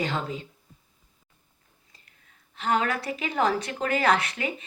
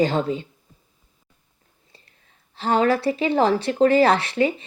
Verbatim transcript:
হবে। হাওড়া থেকে লঞ্চে করে আসলে